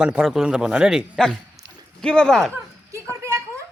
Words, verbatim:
মানে ফটো তুলতে পারবো না। রেডি? কি ব্যাপার? কি করবি এখন?